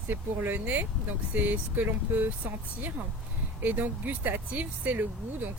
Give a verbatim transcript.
c'est pour le nez, donc c'est ce que l'on peut sentir. Et donc gustative, c'est le goût, donc